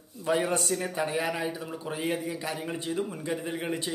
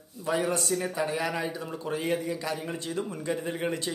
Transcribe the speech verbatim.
വൈറസിനെ തടയാനായിട്ട് നമ്മൾ കുറേയധികം കാര്യങ്ങൾ ചെയ്തു, മുൻകരുതലുകൾ ചെയ്തു.